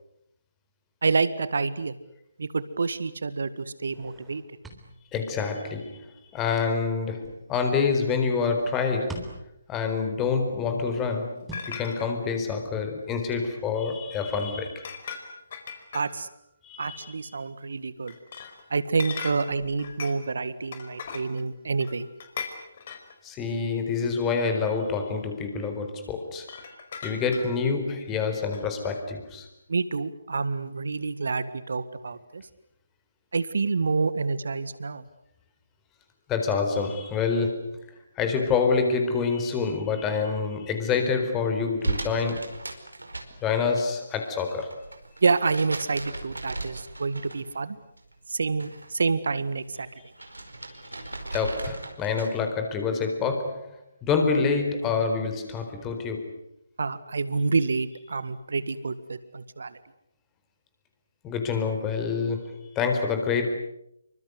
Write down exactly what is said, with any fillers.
I like that idea. We could push each other to stay motivated. Exactly. And on days when you are tired and don't want to run, you can come play soccer instead for a fun break. That's actually sound really good. I think uh, I need more variety in my training anyway. See, this is why I love talking to people about sports. You get new ideas and perspectives. Me too. I'm really glad we talked about this. I feel more energized now. That's awesome. Well, I should probably get going soon, but I am excited for you to join join us at soccer. Yeah, I am excited too. That is going to be fun. Same same time next Saturday. Yep, nine o'clock at Riverside Park. Don't be late or we will start without you. Uh, I won't be late. I'm pretty good with punctuality. Good to know. Well, thanks for the great